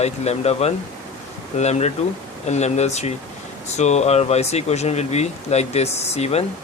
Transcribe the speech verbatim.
like lambda one, lambda two and lambda three. So our Y C equation will be like this: C one